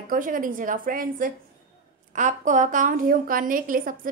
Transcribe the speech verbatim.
कौशिक दीजिएगा। फ्रेंड्स, आपको account review करने के लिए सबसे